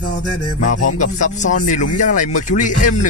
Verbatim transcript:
มาพร้อมกับซับซ้อนในหลุมย่างไหล Mercury เอ็ม หนึ่ง